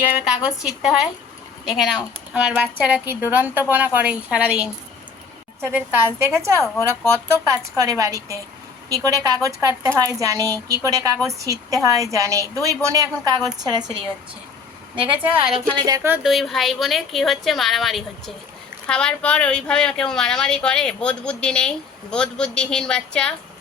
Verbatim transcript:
কীভাবে কাগজ ছিঁড়তে হয় দেখে নাও। আমার বাচ্চারা কি দুরন্তপনা করে সারাদিন। বাচ্চাদের কাজ দেখেছো? ওরা কত কাজ করে বাড়িতে। কি করে কাগজ কাটতে হয় জানে, কি করে কাগজ ছিঁড়তে হয় জানে। দুই বোনে এখন কাগজ ছেঁড়াছেড়ি হচ্ছে, দেখেছো? আর ওখানে দেখো দুই ভাই বোনে কি হচ্ছে, মারামারি হচ্ছে। খাবার পর ওইভাবে কেউ মারামারি করে? বোধ বুদ্ধি নেই, বোধ বুদ্ধিহীন বাচ্চা।